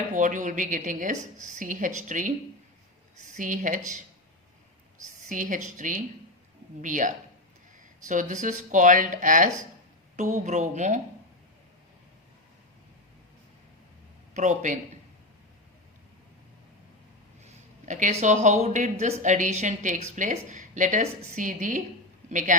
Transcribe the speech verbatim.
what you will be getting is C H three, C H, C H three, B R. So this is called as two bromo propane. Okay, so how did this addition takes place? Let us see the mechanics.